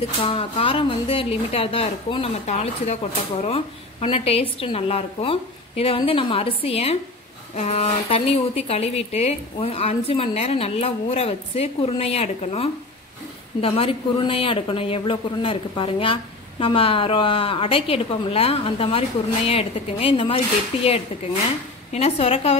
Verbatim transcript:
இது கா காரம் வந்து லிமிட்டாக தான் இருக்கும். நம்ம தாளித்து தான் கொட்ட போகிறோம். ஆனால் டேஸ்ட்டு நல்லாயிருக்கும். இதை வந்து நம்ம அரிசியை தண்ணி ஊற்றி கழுவிட்டு அஞ்சு மணி நேரம் நல்லா ஊற வச்சு குருணையாக எடுக்கணும். இந்த மாதிரி குருணையாக எடுக்கணும். எவ்வளோ குருணை இருக்குது பாருங்கள். நம்ம அடைக்கி எடுப்போம்ல அந்த மாதிரி குருணையாக எடுத்துக்கோங்க. இந்த மாதிரி கெட்டியாக எடுத்துக்கோங்க. ஏன்னா சொரக்காய்